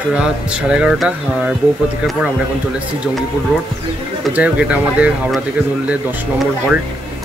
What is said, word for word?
রাত সাড়ে এগারোটা আর বউ প্রতীক্ষার পর আমরা এখন চলে এসেছি জঙ্গিপুর রোড। তো যাই হোক, এটা আমাদের হাওড়া থেকে ধরলে দশ নম্বর হল্ট।